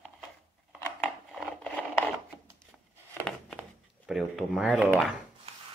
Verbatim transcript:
para eu tomar lá.